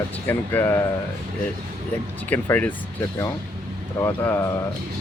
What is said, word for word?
Chicken egg chicken fried rice చెప్పాము. తర్వాత